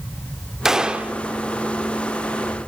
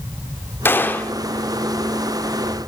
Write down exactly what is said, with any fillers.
(no speech)